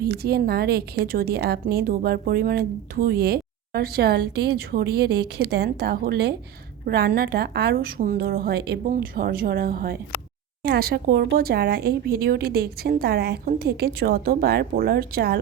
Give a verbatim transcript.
ভিজিয়ে না রেখে যদি আপনি দুবার পরিমাণে ধুয়ে আর চালটি ঝরিয়ে রেখে দেন তাহলে রান্নাটা আরও সুন্দর হয় এবং ঝরঝরা হয়। আমি আশা করব যারা এই ভিডিওটি দেখছেন তারা এখন থেকে যতবার পোলাওর চাল